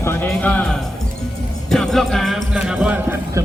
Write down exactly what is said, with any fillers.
ตอนนี้ก็จับรอบน้ำนะครับเพราะว่าท่านจะ